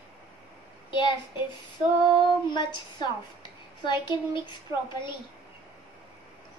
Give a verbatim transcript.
Yes, it's so much soft, so I can mix properly.